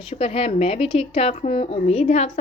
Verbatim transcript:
शुक्र है मैं भी ठीक ठाक हूँ। उम्मीद है आप